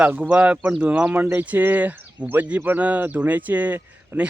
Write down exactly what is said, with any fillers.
આગુબા પણ ધૂણવા માંડે છે, ભૂપતજી પણ ધૂણે છે અને